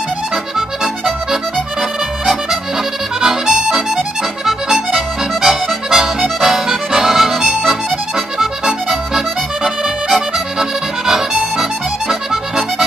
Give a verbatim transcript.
(no speech)